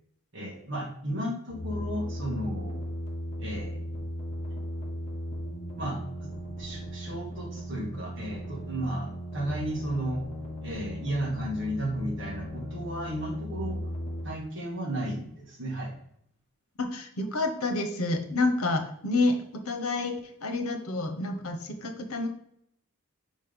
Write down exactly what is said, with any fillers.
ええ、ま、今んところ、その、ええま、しょ衝突というか、えっと、まあ、互いにその、ええ、嫌な感情を抱くみたいなことは、今んところ体験はないですね、はい。あ、良かったです。なんか、ね、お互いあれだと、なんかせっかくたの